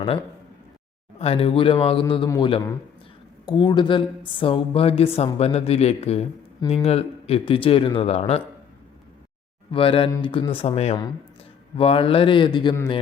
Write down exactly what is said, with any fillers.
ആണ് അനുകൂലമാകുന്നത് മൂലം കൂടുതൽ സൗഭാഗ്യ സമ്പന്നതയിലേക്ക് നിങ്ങൾ എത്തിച്ചേരുന്നതാണ്. വരാനിരിക്കുന്ന സമയം വളരെയധികം